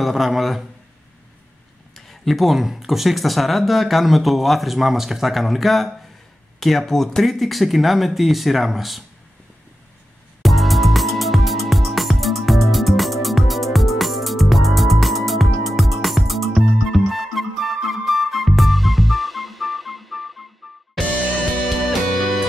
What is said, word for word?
τα πράγματα. Λοιπόν, είκοσι έξι στα σαράντα, κάνουμε το άθροισμά μας και αυτά κανονικά και από τρίτη ξεκινάμε τη σειρά μας.